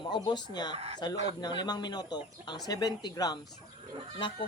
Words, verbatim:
maubos niya sa loob ng limang minuto ang seventy grams na